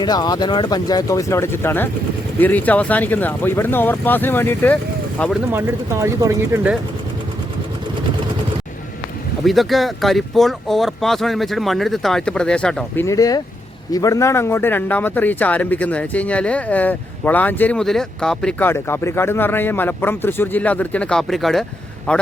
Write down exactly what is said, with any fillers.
പിന്നീട് ആദനോട് പഞ്ചായത്ത് ഓഫീസിൽ അവിടെ വെച്ചിട്ടാണ് ഈ റീച്ച് അവസാനിക്കുന്നത്. അപ്പോൾ ഇവിടുന്ന് ഓവർപാസിന് വേണ്ടിയിട്ട് അവിടുന്ന് മണ്ണെടുത്ത് താഴി തുടങ്ങിയിട്ടുണ്ട്. അപ്പോൾ ഇതൊക്കെ കരിപ്പോൾ ഓവർപാസിനനുസരിച്ചിട്ട് മണ്ണെടുത്ത് താഴ്ത്ത പ്രദേശം കേട്ടോ. പിന്നീട് ഇവിടുന്നാണ് അങ്ങോട്ട് രണ്ടാമത്തെ റീച്ച് ആരംഭിക്കുന്നത്. എന്ന് വെച്ച് കഴിഞ്ഞാൽ വളാഞ്ചേരി മുതൽ കാപ്പിരിക്കാട്. കാപ്പിരിക്കാട് എന്ന് പറഞ്ഞു കഴിഞ്ഞാൽ മലപ്പുറം തൃശ്ശൂർ ജില്ല അതിർത്തിയാണ് കാപ്പിരിക്കാട്. അവിടെ